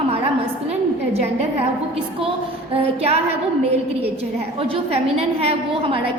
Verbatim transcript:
हमारा masculine gender है वो किसको आ, क्या है वो मेल क्रिएचर है, और जो फेमिनिन है वो हमारा